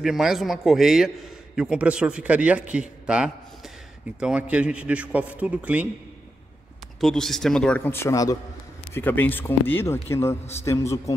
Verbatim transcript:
mais uma correia e o compressor ficaria aqui, tá? Então aqui a gente deixa o cofre tudo clean, todo o sistema do ar-condicionado fica bem escondido. Aqui nós temos o